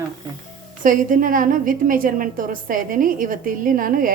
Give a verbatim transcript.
Okay. So ಇದನ್ನು ನಾನು with measurement ತೋರಿಸ್ತಾ ಇದ್ದೀನಿ. ಇವತ್ತು ಇಲ್ಲಿ ನಾನು